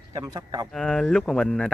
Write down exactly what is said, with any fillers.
chăm sóc trồng. À, lúc mà mình